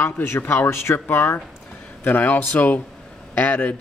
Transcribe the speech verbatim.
Top is your power strip bar. Then I also added